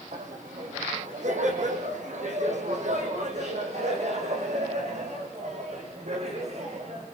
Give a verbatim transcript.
(no speech)